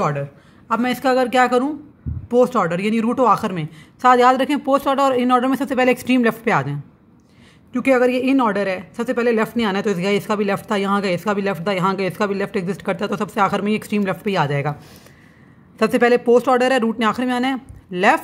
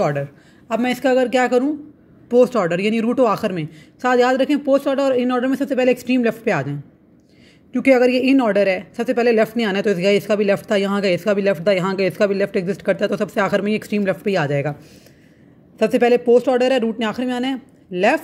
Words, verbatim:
Order. अब मैं इसका अगर क्या करूँ, पोस्ट ऑर्डर यानी रूट हो आखिर में। साथ याद रखें पोस्ट ऑर्डर और इन ऑर्डर में सबसे पहले एक्सट्रीम लेफ्ट पे आ जाएं, क्योंकि अगर ये इन ऑर्डर है सबसे पहले लेफ्ट नहीं आना है, तो इसका इसका भी लेफ्ट था, यहाँ गए इसका भी लेफ्ट था, यहाँ गए इसका भी लेफ्ट एग्जिस्ट करता है, तो सबसे आखिर में ये एक्सट्रीम लेफ्ट पे ही आ जाएगा। सबसे पहले पोस्ट ऑर्डर है, रूट ने आखिर में आना है, लेफ्ट